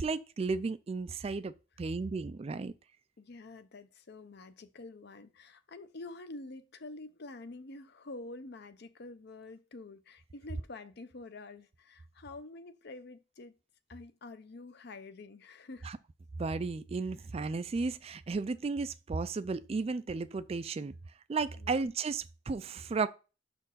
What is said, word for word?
like living inside a painting, right? Yeah, that's so magical one. And you are literally planning a whole magical world tour in a twenty-four hours. How many private jets are are you hiring? Buddy, in fantasies, everything is possible, even teleportation. Like, I'll just poof up